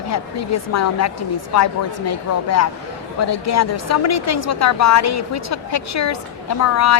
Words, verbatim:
had previous myomectomies, fibroids may grow back. But again, there's so many things with our body. If we took pictures, M R I,